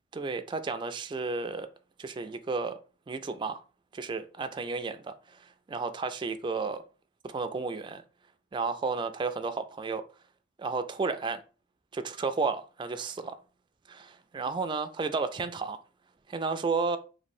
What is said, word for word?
对，他讲的是就是一个女主嘛，就是安藤樱演的，然后她是一个普通的公务员，然后呢，她有很多好朋友，然后突然就出车祸了，然后就死了，然后呢，她就到了天堂，天堂说。